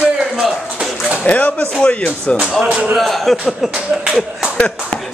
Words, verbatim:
Very much. Elvis Williamson. All right.